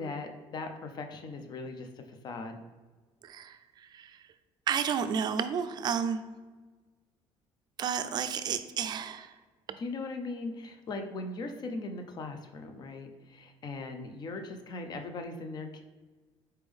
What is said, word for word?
that that perfection is really just a facade? I don't know, um, but, like, it Do you know what I mean? Like, when you're sitting in the classroom, right, and you're just kind everybody's in their